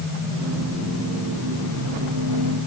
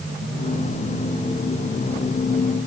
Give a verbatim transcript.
(no speech)